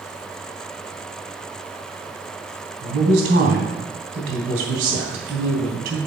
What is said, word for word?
When it was time, the tables were set, and they went to